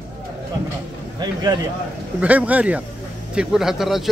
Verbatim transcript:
ابراهيم غاليه ابراهيم غاليه تيكون هذا الرجل